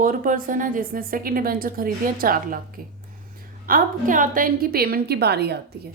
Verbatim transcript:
और पर्सन है जिसने सेकंड डिबेंचर खरीदी है चार लाख के। अब क्या आता है, इनकी पेमेंट की बारी आती है।